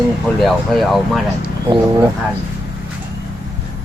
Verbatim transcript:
คนเดียวเขาเอามาได้โอ้